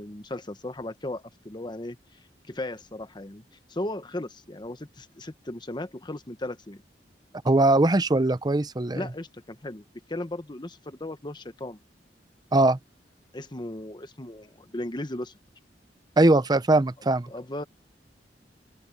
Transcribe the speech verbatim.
المسلسل الصراحه. بعد كده وقفت، اللي هو يعني كفايه الصراحه يعني. بس هو خلص يعني، هو ست ست موسمات وخلص من ثلاث سنين. هو وحش ولا كويس ولا لا ايه؟ قشطه، كان حلو. بيتكلم برضو لوسيفر دوت اللي هو الشيطان. اه اسمه اسمه بالانجليزي لوسيفر. ايوه فا- فاهمك فاهمك.